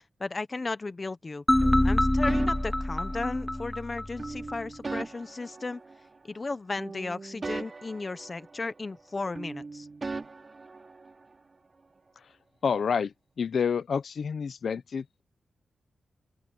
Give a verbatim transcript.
but I cannot rebuild you. I'm starting up the countdown for the emergency fire suppression system. It will vent the oxygen in your sector in four minutes. All right. If the oxygen is vented,